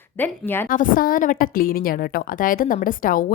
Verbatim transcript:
Then ഞാൻ അവസാനവട്ട cleaning ആണ് കേട്ടോ. അതായത് നമ്മുടെ സ്റ്റൗ